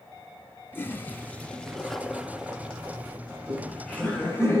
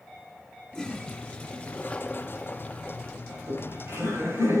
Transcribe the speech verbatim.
(no speech)